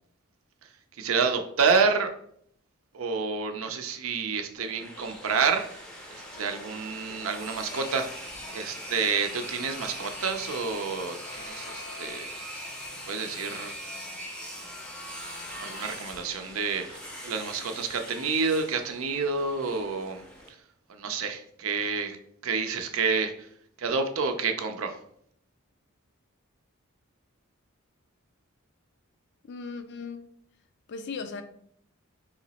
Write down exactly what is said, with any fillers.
Quisiera adoptar o no sé si esté bien comprar este, algún, alguna mascota. Este, ¿tú tienes mascotas o tienes, este, puedes decir alguna recomendación de las mascotas que ha tenido, que has tenido o, o no sé, qué, qué dices, qué, qué adopto o qué compro? Mm, pues sí, o sea,